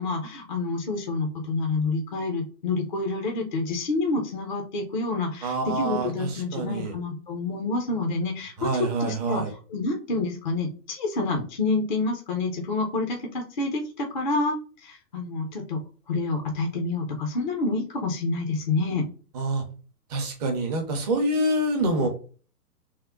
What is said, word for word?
まあ、あの、少々のことなら乗り換える乗り越えられるという自信にもつながっていくような出来ああ、確事だったんじゃないかかに。なと思いますのでね、ま、ちょっはいはとした、いはい。何て言うんですかね、小さな記念って言いますかね、自分はこれだけ達成できたから、あの、ちょっとこれを与えてみようとか、そんなのもいいかもしんないですね。ああ、確かに。なんかそういうのも